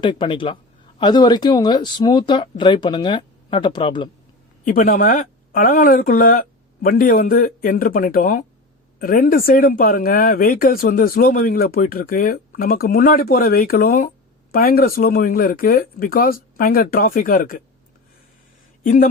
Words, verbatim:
Take பண்ணிக்கலாம். அது வரைக்கும் உங்க ஸ்மூத்தா டிரைவ் பண்ணுங்க, நாட் அ ப்ராப்ளம். இப்போ நாம அலங்காநல்லூருக்குள்ள வண்டியை வந்து என்ட்ரு பண்ணிட்டோம். ரெண்டு சைடும் பாருங்க வெஹிக்கிள்ஸ் வந்து ஸ்லோ மூவிங்ல போயிட்டு இருக்கு. நமக்கு முன்னாடி போற வெஹிக்கிளும் பயங்கர ஸ்லோ மூவிங்ல இருக்கு, பிகாஸ் பயங்கர டிராபிக்கா இருக்கு. இந்த